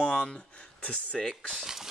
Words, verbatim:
one to six.